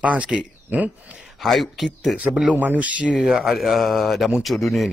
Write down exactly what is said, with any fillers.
tahan sikit. Hmm? Hayuk kita sebelum manusia uh, dah muncul dunia ni.